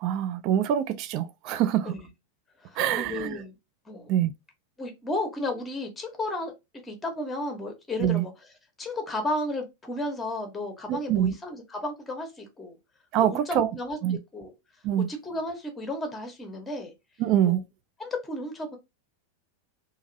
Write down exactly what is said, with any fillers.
아 너무 소름 끼치죠. 예. 이게 뭐 네. 뭐 뭐 그냥 우리 친구랑 이렇게 있다 보면 뭐 예를 들어 네. 뭐 친구 가방을 보면서 "너 가방에 뭐 음음. 있어?" 하면서 가방 구경할 수 있고 뭐 아 옷장 그렇죠. 구경할 수도 음. 있고 뭐 집 음. 구경할 수 있고 이런 건 다 할 수 있는데 뭐 음음. 핸드폰을 훔쳐 본